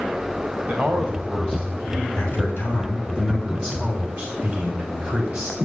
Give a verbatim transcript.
In our world, year after time, the number of scholars began to increase.